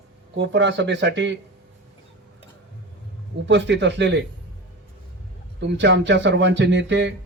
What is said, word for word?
कोपरा सभेसाठी उपस्थित असलेले तुमच्या आमच्या सर्वांचे नेते